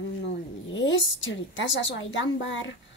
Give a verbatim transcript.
menulis cerita sesuai gambar.